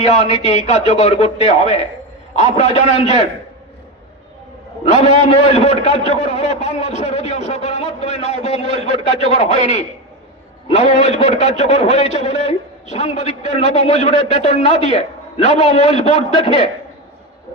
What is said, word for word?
নীতি কার্যকর করতে হবে। আপনারা জানেন যে নবম ওয়েজ বোর্ড কার্যকর হলো বাংলাদেশের অধিকাংশ করার মাধ্যমে নবম ওয়েজ বোর্ড কার্যকর হয়নি। নবম ওয়েজ বোর্ড কার্যকর হয়েছে বলে সাংবাদিকদের নবম ওয়েজ বোর্ডের বেতন না দিয়ে নবম ওয়েজ বোর্ড দেখে